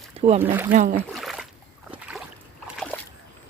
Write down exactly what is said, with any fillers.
ท่วมเลยน้องเลย